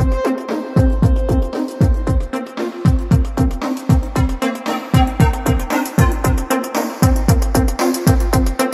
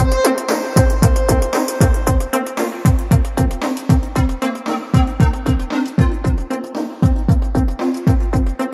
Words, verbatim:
(no speech)